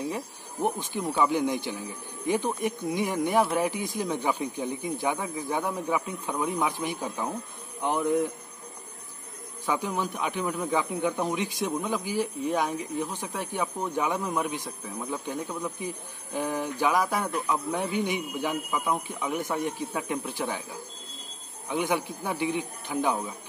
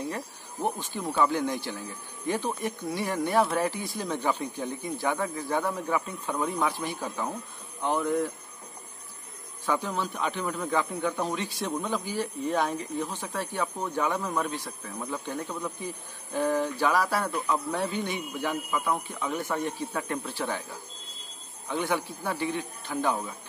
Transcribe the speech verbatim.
वो उसके मुकाबले नहीं चलेंगे। ये तो एक नया वैरायटी इसलिए मैं ग्राफ्टिंग किया, लेकिन ज़्यादा ज़्यादा मैं ग्राफ्टिंग फरवरी मार्च में ही करता हूँ और सातवें मंथ आठवें मंथ में ग्राफ्टिंग करता हूँ। रिक्स से मतलब कि ये ये आएंगे, ये हो सकता है कि आपको जाड़ा में मर भी सकते हैं। मतलब कहने का मतलब कि जाड़ा आता है ना, तो अब मैं भी नहीं जान पाता हूँ कि अगले साल ये कितना टेम्परेचर आएगा, अगले साल कितना डिग्री ठंडा होगा।